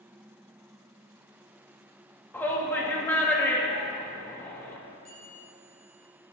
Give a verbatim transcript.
Only humanity!